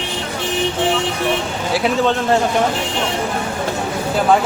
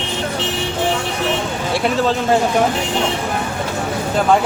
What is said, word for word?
এখানে তো বলবেন ভাই সবসময়।